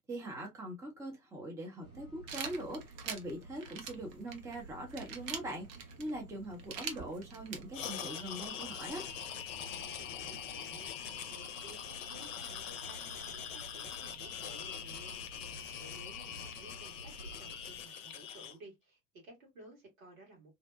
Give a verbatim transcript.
thì họ còn có cơ hội để hợp tác quốc tế nữa, và vị thế cũng sẽ được nâng cao rõ rệt luôn đó bạn, như là trường hợp của Ấn Độ sau những cái thành tựu gần đây của họ đó. Thì các nước lớn sẽ coi đó là một